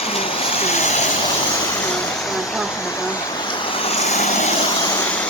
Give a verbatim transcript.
Now, now,